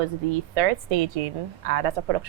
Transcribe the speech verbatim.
was the third staging. Uh, that's a production